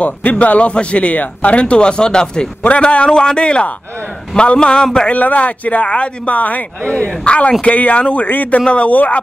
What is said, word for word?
dib baa loo fashiliyaa arrintu waa soo dhaaftay wareeday anu waan dhiila maalmahan baciladaha jira caadi ma ahayn calanka iyo anu ciidanada wuu